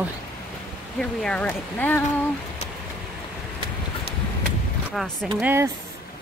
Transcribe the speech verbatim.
Here we are right now, crossing this.